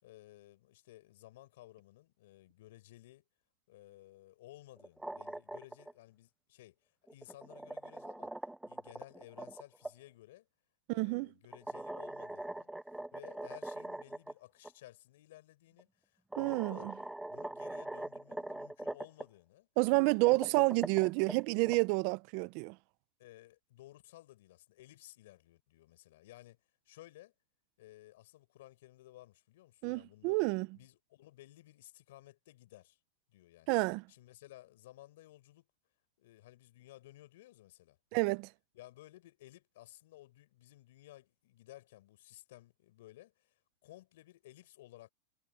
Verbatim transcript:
e, işte zaman kavramının e, göreceli e, olmadığını, belli, göreceli yani biz şey insanlara göre göreceli ama genel evrensel fiziğe göre e, Hı hı. göreceli olmadığını ve her şeyin belli bir akış içerisinde ilerlediğini, bunun da Hmm. bunu geriye döndürmenin de mümkün olmadığını, O zaman böyle doğrusal gidiyor diyor. Hep ileriye doğru akıyor diyor. e, doğrusal da değil aslında, elips ilerliyor diyor mesela. Yani şöyle, e, aslında bu Kur'an-ı Kerim'de de varmış, biliyor musun? Hı Yani bunlar hı. biz onu belli bir istikamette gider diyor yani. Ha, Şimdi mesela zamanda yolculuk, e, hani biz dünya dönüyor diyoruz ya mesela. evet. Yani böyle bir elip aslında o dü- bizim dünya giderken bu sistem böyle komple bir elips olarak